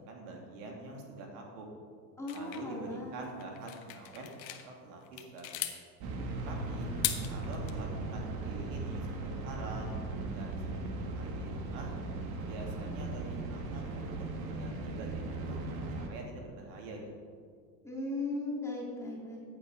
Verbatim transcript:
kan bagian yang sudah rapuh, Oh, lalu diberikan oalah. bahan pengawet atau pelapis baru. Tapi kalau melakukan lilin di sementara dan di rumah, biasanya lebih aman untuk mengganti bagian itu supaya tidak berbahaya gitu. Hmm, baik baik baik.